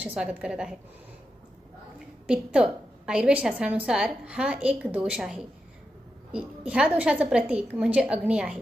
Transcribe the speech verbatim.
स्वागत करत आहे। पित्त आयुर्वेद शास्त्रानुसार हा एक दोष आहे। ह्या दोषाचं प्रतीक म्हणजे अग्नी आहे।